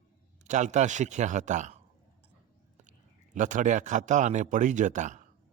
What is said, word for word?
ચાલતા શીખ્યા હતા, લથડ્યા ખાતા અને પડી જતા,